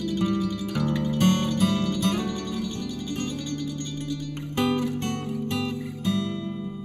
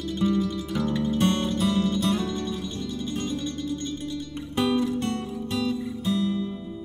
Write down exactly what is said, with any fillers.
(no speech)